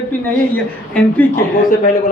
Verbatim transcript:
नहीं है, एनपीके है।